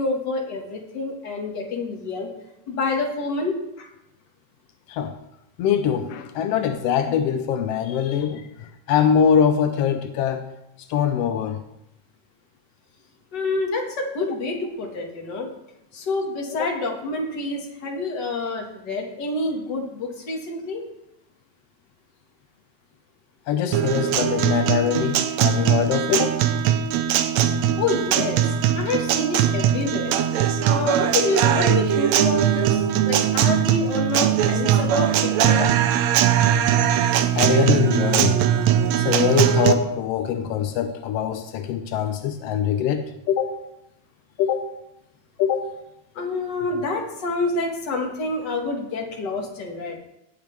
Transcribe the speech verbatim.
over everything and getting yelled by the foreman. Huh. Me too. I'm not exactly built for manual labor. I'm more of a theoretical stone mover. Mm, that's a good way to put it, you know. So, beside documentaries, have you uh, read any good books recently? I just finished The Midnight Library. Have you heard of it? Oh, yes, I have seen it everywhere. Uh, what did you think of it overall? Like, I have been on a fence about it. I really enjoyed it. It's a really thought provoking concept about second chances and regret. Uh, that sounds like something I would get lost in, right?